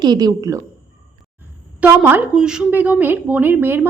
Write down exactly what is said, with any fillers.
কেঁদে উঠল। তমাল কুলসুম বেগমের বোনের মেয়ের